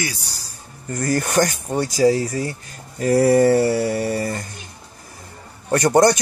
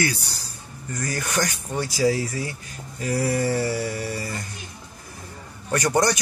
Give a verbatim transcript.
Hijo de pucha, ahí sí. Eh, ocho por ocho.